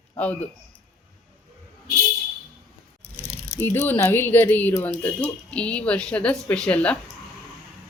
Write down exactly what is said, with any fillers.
ಹೌದು, ಇದು ನವಿಲ್ಗರಿ ಇರುವಂಥದ್ದು ಈ ವರ್ಷದ ಸ್ಪೆಷಲ್ಲ.